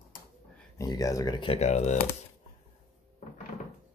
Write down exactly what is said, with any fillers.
And you guys are going to kick out of this.